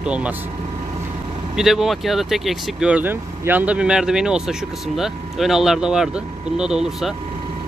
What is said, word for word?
olmaz. Bir de bu makinede tek eksik gördüğüm, yanda bir merdiveni olsa şu kısımda, ön allarda vardı. Bunda da olursa